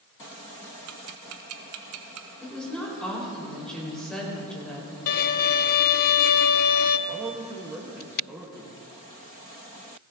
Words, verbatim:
It was not often that Jimmy said much of that nature. How long did you learn it? How long ago?